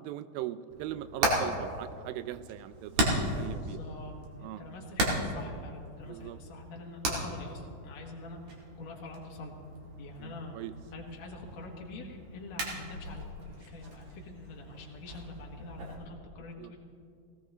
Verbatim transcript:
وأنت وبتتكلم الأرض صلبة، معاك حاجة جاهزة يعني تقدر تتكلم بيها. بالضبط، أنت آه، لمست الحتّة الصح فعلًا، أنت لمست الحتّة بالضبط، الصح ده لإن ده شغلي أصلًا، أنا عايز إن أنا أكون واقف على أرض صلبة، يعني أنا كويس. أنا مش عايز آخُد قرار كبير إلا عشان أمشي عليه، فكرة فكرة إن لأ مش ما أجيش أندم بعد كده على إن أنا خدت القرار الكبير